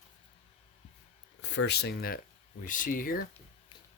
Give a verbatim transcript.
first thing that we see here